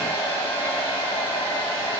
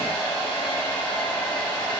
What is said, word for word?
(no speech)